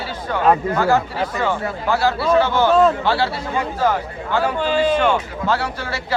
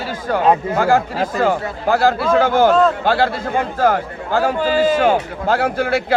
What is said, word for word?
বাগার তিরিশশো বাগার তিনশো ডবল বাগার তিনশো পঞ্চাশ বাগান চল্লিশশো বাগান চল্লিশ